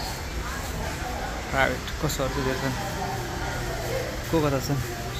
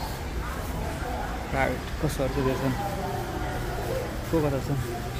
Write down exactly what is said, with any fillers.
private कसोहरू चाहिँ छन् को कता छन्